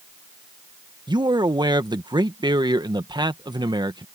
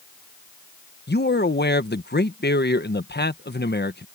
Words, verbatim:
You are aware of the Great Barrier in the path of an American.